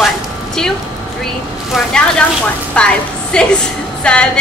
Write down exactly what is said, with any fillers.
One, two, three, four. Now down one, five, six, seven.